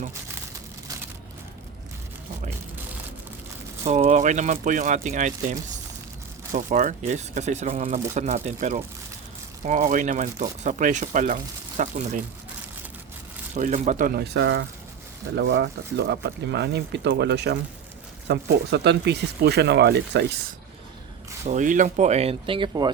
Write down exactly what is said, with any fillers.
Okay. So, okay naman po yung ating items so far. Yes, kasi isa lang nabuksan natin. Pero, mukhang okay naman to. Sa presyo pa lang, sakto na rin. So, ilan ba to, no? Isa, dalawa, tatlo, apat, lima, anim, pito, walo, siyam, sampu. So, ten pieces po siya na wallet size. So, yun lang po and thank you for watching.